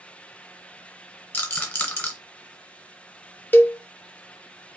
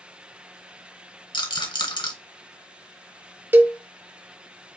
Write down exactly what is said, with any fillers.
(no speech)